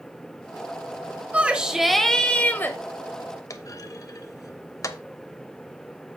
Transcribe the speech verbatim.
For shame!